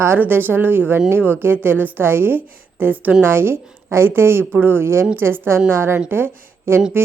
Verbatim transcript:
ఆరు దశలు ఇవన్నీ ఒకే తెలుస్తాయి తెస్తున్నాయి. అయితే ఇప్పుడు ఏం చేస్తున్నారంటే ఎన్పి